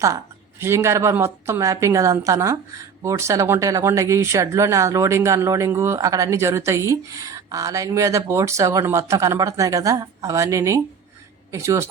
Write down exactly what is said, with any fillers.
అంతా fishing harbour మొత్తం mapping అదంతా బోట్స్ ఎలాగుంటాయి ఎలాగుండే ఈ షెడ్లోనే లోడింగ్ అన్లోడింగ్ అక్కడ అన్నీ జరుగుతాయి. ఆ లైన్ మీద బోట్స్ అవ్వండి మొత్తం కనబడుతున్నాయి కదా అవన్నీ మీకు చూస్తూ